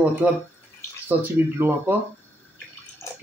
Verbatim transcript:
On va sortir de l'eau encore.